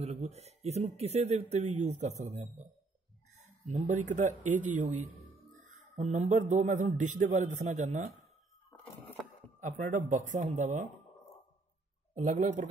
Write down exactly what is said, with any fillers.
ਲੱਗੂ। ਇਸ ਨੂੰ ਕਿਸੇ ਦੇ ਉੱਤੇ ਵੀ ਯੂਜ਼ ਕਰ ਸਕਦੇ ਆਪਾਂ। ਨੰਬਰ ਇੱਕ ਤਾਂ ਇਹ ਚੀਜ਼ ਹੋ ਗਈ। ਹੁਣ ਨੰਬਰ ਦੋ ਮੈਂ ਤੁਹਾਨੂੰ ਡਿਸ਼ ਦੇ ਬਾਰੇ ਦੱਸਣਾ ਚਾਹੁੰਦਾ। ਆਪਣਾ ਜਿਹੜਾ ਬਕਸਾ ਹੁੰਦਾ ਵਾ ਅਲੱਗ ਅਲੱਗ ਪ੍ਰਕਾਰ